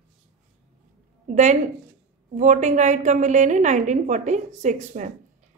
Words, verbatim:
Then voting right कब मिले ने नाइनटीन फोर्टी सिक्स में।